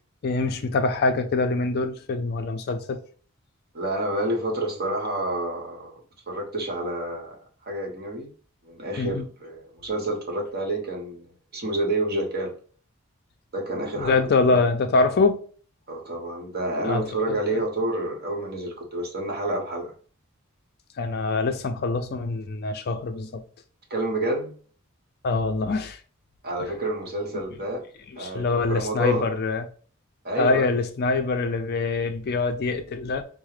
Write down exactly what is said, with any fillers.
إيه، مش متابع حاجة كده اليومين دول، فيلم ولا مسلسل؟ لا انا بقالي فتره الصراحه متفرجتش على حاجه اجنبي. من اخر مم. مسلسل اتفرجت عليه كان اسمه ذا داي اوف جاكال. ده كان اخر حاجه بجد اتفرجت والله، عليه. أنت تعرفه؟ اه طبعا، ده انا آه، بتفرج عليه طب- يعتبر اول ما نزل، كنت بستنى حلقه بحلقه. أنا لسه مخلصه من شهر بالظبط. تتكلم بجد؟ اه والله. على فكره المسلسل ده مش آه، اللي هو كان في رمضان. السنايبر؟ أيوة ايوه. السنايبر اللي بي- بيقعد يقتل ده.